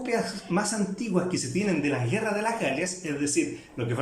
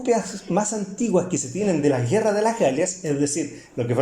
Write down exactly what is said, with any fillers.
copias más antiguas que se tienen de las guerras de las Galias, es decir, lo que